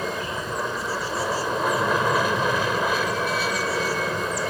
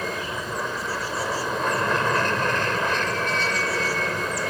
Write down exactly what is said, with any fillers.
(no speech)